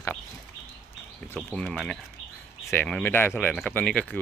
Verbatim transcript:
ครับสมพุ่มในมันเนี่ยแสงมันไม่ได้เท่าไหร่นะครับตอนนี้ก็คือ